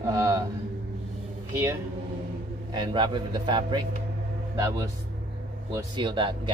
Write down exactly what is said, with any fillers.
uh, here and wrap it with the fabric that will will seal that gap.